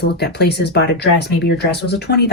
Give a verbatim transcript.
looked at places, bought a dress. Maybe your dress was a twenty